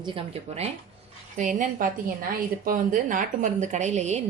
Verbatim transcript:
செஞ்சு காமிக்க போகிறேன். இப்போ என்னென்னு பார்த்தீங்கன்னா, இது இப்போ வந்து நாட்டு மருந்து கடையிலேயே